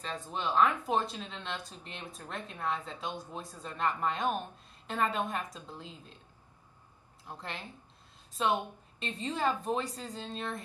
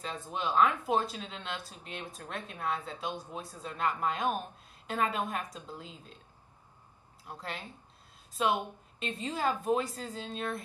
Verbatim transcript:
as well. I'm fortunate enough to be able to recognize that those voices are not my own, and I don't have to believe it. Okay? So if you have voices in your